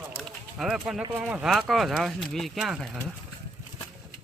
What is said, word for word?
હવે પણ નકલો આમાં ઝાકળ જ આવે છે, બીજી ક્યાં કાંઈ હવે